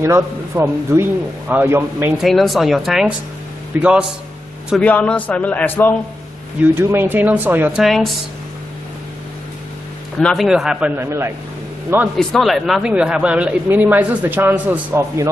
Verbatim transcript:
you know, from doing uh, your maintenance on your tanks, because to be honest, I mean, as long you do maintenance on your tanks, nothing will happen. I mean, like, not it's not like nothing will happen. I mean, like, it minimizes the chances of, you know,